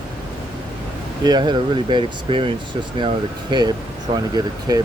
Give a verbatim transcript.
Yeah, I had a really bad experience just now at a cab, trying to get a cab